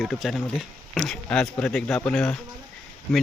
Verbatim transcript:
YouTube चॅनलमध्ये आज परत एकदा आपण